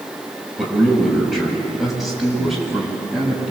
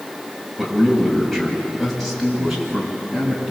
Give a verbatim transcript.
But real literature, as distinguished from anecdote,